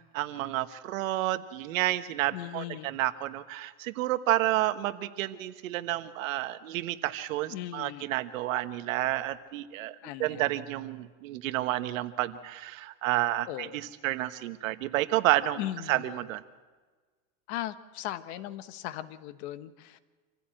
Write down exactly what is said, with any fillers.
ang mga fraud, yun nga yung sinabi mo Mm, nagnanakaw naman. Siguro para mabigyan din sila ng, ah, limitasyon sa mga mm. ginagawa nila at di ah, Ano maganda 'yan, rin yung yung ginawa nilang pag, ah, oo. register ng SIM card, 'di ba? Ikaw ba anong Mm. masasabi mo dun? Ah, sa'kin ang masasabi ko dun,